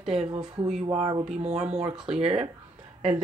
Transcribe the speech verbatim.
of who you are will be more and more clear. And